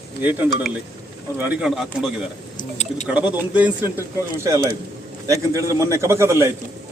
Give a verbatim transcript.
Eight hundred ಅಲ್ಲಿ ಅವ್ರು ಅಡಿಕೊಂಡು ಹಾಕೊಂಡು ಹೋಗಿದ್ದಾರೆ. ಇದು ಕಡಬದ ಒಂದೇ ಇನ್ಸಿಡೆಂಟ್ ವಿಷಯ ಅಲ್ಲ ಇದು, ಯಾಕಂತ ಹೇಳಿದ್ರೆ ಮೊನ್ನೆ ಕಬಕದಲ್ಲಿ ಆಯ್ತು.